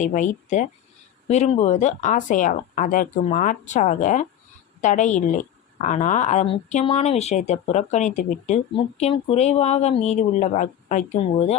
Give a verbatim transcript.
வைத்து விரும்புவது ஆசையாகும். அதற்கு மாற்றாக தடை இல்லை. ஆனால் அதை முக்கியமான விஷயத்தை புறக்கணித்து விட்டு முக்கியம் குறைவாக மீதி உள்ள வைக்கும்போது